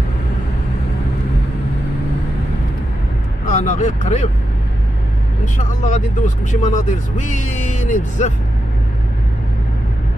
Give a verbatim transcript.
انا غير قريب ان شاء الله غادي ندوزكم شي مناظر زوينين بزاف.